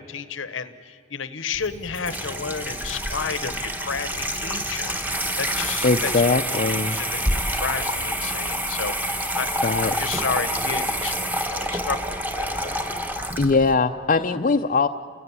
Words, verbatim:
teacher, and you know you shouldn't have to learn in spite of your crappy teacher. That's just exactly. That's just insane. So I, I'm just sorry to hear these struggles. Yeah, I mean we've all.